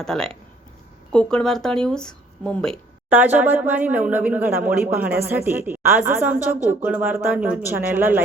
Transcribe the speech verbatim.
आलाय. कोकण वार्ता न्यूज, मुंबई. ताज्या बातम्या आणि नवनवीन घडामोडी पाहण्यासाठी आजच आमच्या कोकण वार्ता न्यूज चॅनलला